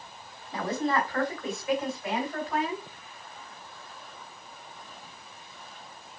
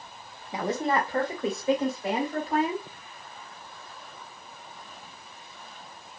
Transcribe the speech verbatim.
Now isn't that perfectly spick and span for a plan?